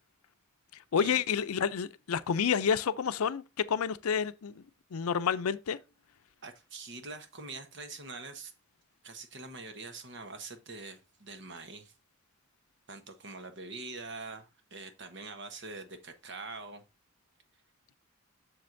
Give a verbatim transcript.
Oye, ¿y, y la- las comidas y eso cómo son? ¿Qué comen ustedes normalmente? Aquí las comidas tradicionales, casi que la mayoría son a base de, del maíz, tanto como la bebida, eh, también a base de, de cacao.